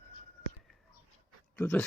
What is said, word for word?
Тут ось